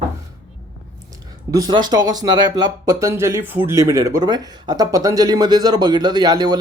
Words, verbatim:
दुसरा स्टॉक असणार आहे आपला पतंजली फूड लिमिटेड, बरोबर आहे. आता पतंजलीमध्ये जर बघितलं तर या लेवल